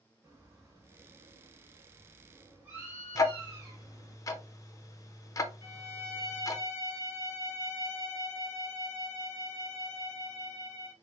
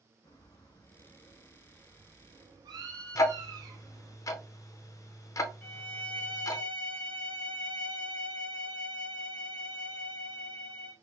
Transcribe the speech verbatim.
(no speech)